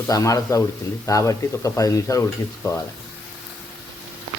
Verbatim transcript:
టమాటా ఉడికింది కాబట్టి ఒక పది నిమిషాలు ఉడికించుకోవాలి.